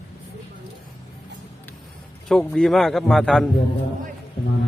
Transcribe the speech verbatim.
โชคดีมากครับมาทัน